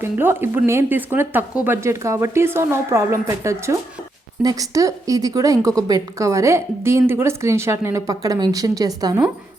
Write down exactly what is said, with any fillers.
షాపింగ్లో. ఇప్పుడు నేను తీసుకునే తక్కువ బడ్జెట్ కాబట్టి సో నో ప్రాబ్లం పెట్టచ్చు. నెక్స్ట్ ఇది కూడా ఇంకొక బెడ్ కవరే, దీనిది కూడా స్క్రీన్ షాట్ నేను పక్కన మెన్షన్ చేస్తాను.